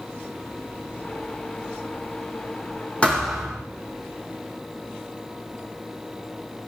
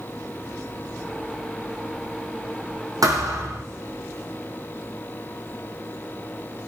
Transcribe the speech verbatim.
(no speech)